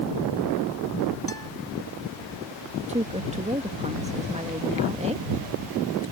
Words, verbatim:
To Book to Rhodopense is my lady now, eh?